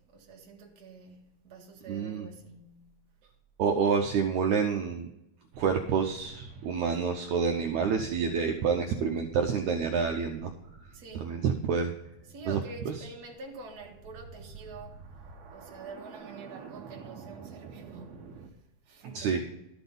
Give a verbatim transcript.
O sea, siento que va a suceder algo Mm, así. O, o simulen cuerpos humanos o de animales y de ahí puedan experimentar sin dañar a alguien, ¿no? Sí, También se puede. sí, O o sea, que pues, experimenten con el puro tejido, o sea, de alguna manera algo que no sea un ser vivo. sí.